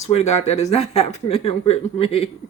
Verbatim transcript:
swear to God, that is not happening with me.